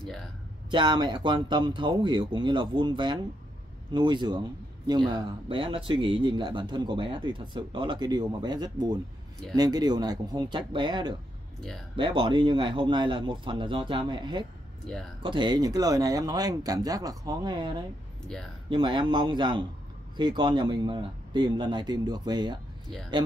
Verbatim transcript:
Yeah. Cha mẹ quan tâm, thấu hiểu cũng như là vun vén, nuôi dưỡng, nhưng yeah. mà bé nó suy nghĩ nhìn lại bản thân của bé thì thật sự đó là cái điều mà bé rất buồn. Yeah. Nên cái điều này cũng không trách bé được. Yeah. Bé bỏ đi như ngày hôm nay là một phần là do cha mẹ hết. Yeah. Có thể những cái lời này em nói anh cảm giác là khó nghe đấy. Yeah. Nhưng mà em mong rằng khi con nhà mình mà tìm lần này tìm được về á, yeah. em